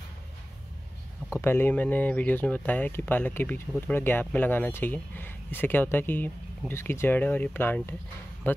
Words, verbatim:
आपको पहले ही मैंने वीडियोस में बताया कि पालक के बीजों को थोड़ा गैप में लगाना चाहिए। इससे क्या होता है कि जो उसकी जड़ है और ये प्लांट है बस